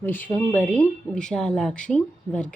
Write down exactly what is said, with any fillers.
విశ్వంబరి విశాలాక్షి వర్గ